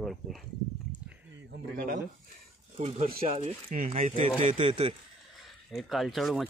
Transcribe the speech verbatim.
full भरशा आली ते ते ते ते हे कालचाळू मच्छी